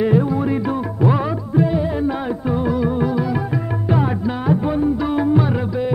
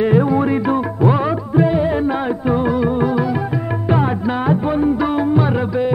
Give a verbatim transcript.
ಉರಿದು ಹೋದ್ರೆ ಏನಾಯ್ತು ಕಾಡ್ನಾಗೊಂದು ಮರವೇ